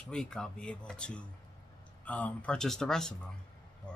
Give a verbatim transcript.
week I'll be able to um, purchase the rest of them.